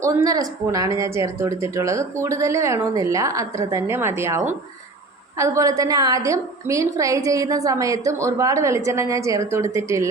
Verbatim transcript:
ഒന്നര സ്പൂണാണ് ഞാൻ ചേർത്ത് കൊടുത്തിട്ടുള്ളത്. കൂടുതൽ വേണമെന്നില്ല, അത്ര തന്നെ മതിയാവും. അതുപോലെ തന്നെ ആദ്യം മീൻ ഫ്രൈ ചെയ്യുന്ന സമയത്തും ഒരുപാട് വെളിച്ചെണ്ണ ഞാൻ ചേർത്ത് കൊടുത്തിട്ടില്ല.